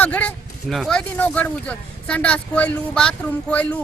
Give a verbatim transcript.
ઘડે કોઈ દી નો ઘડવું જોઈએ. સંડાસ ખોયલું, બાથરૂમ ખોયલું.